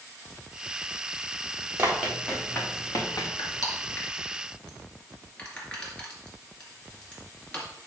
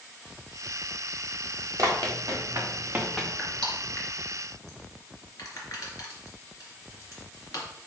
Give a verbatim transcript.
(no speech)